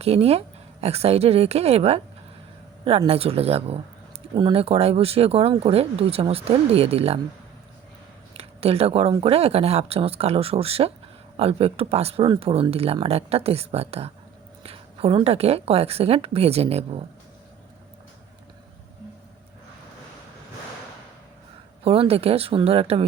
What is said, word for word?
খেয়ে নিয়ে এক সাইডে রেখে এবার রান্নায় চলে যাব। উনুনে কড়াই বসিয়ে গরম করে দুই চামচ তেল দিয়ে দিলাম। তেলটা গরম করে এখানে হাফ চামচ কালো সর্ষে, অল্প একটু পাঁচফোড়ন ফোড়ন দিলাম আর একটা তেজপাতা। ফোড়নটাকে কয়েক সেকেন্ড ভেজে নেব। ফোড়ন থেকে সুন্দর একটা